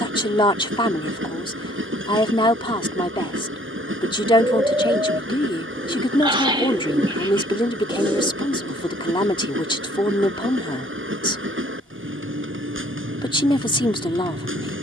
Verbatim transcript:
such a large family, of course. I have now passed my best. But you don't want to change me, do you? She could not help wondering how Miss Belinda became responsible for the calamity which had fallen upon her. But she never seems to laugh at me.